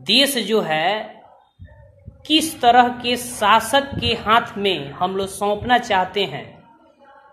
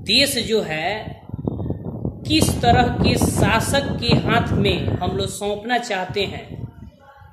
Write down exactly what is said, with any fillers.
देश जो है किस तरह के शासक के हाथ में हम लोग सौंपना चाहते हैं,